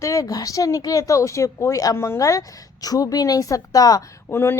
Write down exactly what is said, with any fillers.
तो वे घर से निकले तो उसे कोई अमंगल छू भी नहीं सकता। उन्होंने